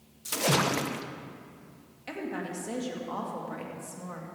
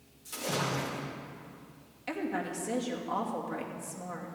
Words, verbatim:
Everybody says you're awful bright and smart.